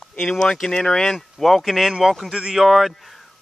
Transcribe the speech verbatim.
Anyone can enter in. Walking in, walking through the yard.